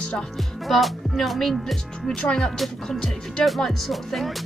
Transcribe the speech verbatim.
stuff, but you know what I mean, we're trying out different content. If you don't like this sort of thing,